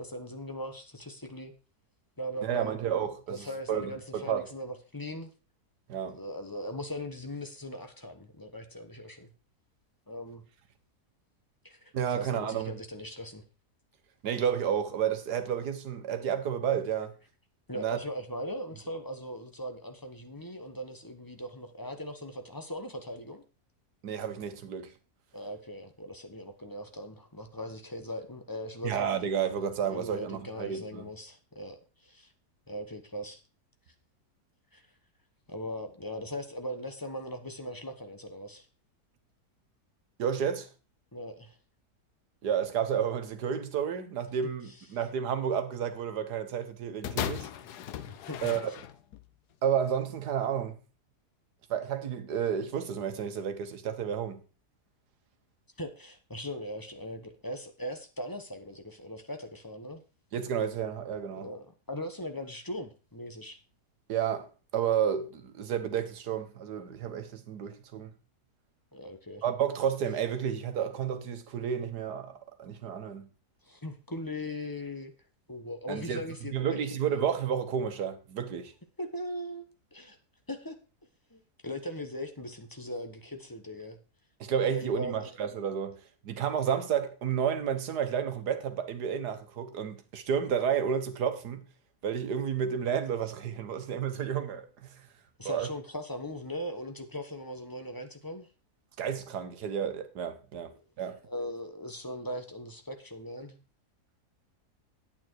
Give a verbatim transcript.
das einen Sinn gemacht, statistically. Bla, bla, ja, er meinte ja auch, das, das heißt, voll, die ganzen Fahrer sind einfach clean. Ja. Also, also er muss ja nur diese mindestens so eine acht haben, da reicht es ja eigentlich auch schon. Ähm, ja, keine also, Ahnung. Ich kann sich da nicht stressen. Nee, glaube ich auch, aber das, er hat, glaube ich, jetzt schon, er hat die Abgabe bald, ja. Ja, ich, ich meine, und zwar, also sozusagen Anfang Juni und dann ist irgendwie doch noch, er hat ja noch so eine Verteidigung. Hast du auch eine Verteidigung? Nee, habe ich nicht, zum Glück. Ah, okay, ja, das hätte mich auch genervt dann, nach dreißig Seiten. Äh, ich ja, Digga, ich wollte gerade sagen, was soll ich da noch verteidigen? Muss. Ja. Ja, okay, krass. Aber, ja, das heißt, aber lässt der Mann noch ein bisschen mehr Schlag ran jetzt, oder was? Josh jetzt? Ja. Ja, es gab ja auch immer diese Köln-Story, nachdem, nachdem Hamburg abgesagt wurde, weil keine Zeit für T- wegen Tickets. äh, aber ansonsten, keine Ahnung. Ich, war- ich, hab die, äh, ich wusste zum Beispiel nicht, dass er weg ist. Ich dachte, er wäre home. Ach stimmt, ja, stimmt. Er ist, er ist Donnerstag oder so gef- oder Freitag gefahren, ne? Jetzt genau, jetzt, ja, ja, genau. Ja. Ah, du hast ja gerade Sturm, mäßig. Ja, aber sehr bedecktes Sturm. Also ich habe echt das nur durchgezogen. Ja, okay. Aber Bock trotzdem, ey, wirklich, ich hatte, konnte auch dieses Coulé nicht mehr, nicht mehr anhören. Coolé. Oh, wow. Oh, Also wie sie, lange ist sie jetzt wirklich, weg? sie wurde Woche für Woche komischer. Wirklich. Vielleicht haben wir sie echt ein bisschen zu sehr gekitzelt, Digga. Ich glaube echt, die Uni macht Aber, Stress oder so. Die kam auch Samstag um neun in mein Zimmer, ich lag noch im Bett, hab bei N B A nachgeguckt und stürmt da rein, ohne zu klopfen, weil ich irgendwie mit dem Landlord was reden muss. Ich denke mir so, Junge. ist ja schon ein krasser Move, ne? Ohne zu klopfen, wenn man so um neun Uhr reinzukommen. Geisteskrank. Ich hätte ja, ja, ja, ja. Äh, ist schon leicht on the spectrum, man.